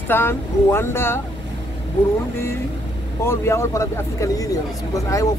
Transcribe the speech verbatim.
Rwanda, Burundi, all we are all part of the African Union because I work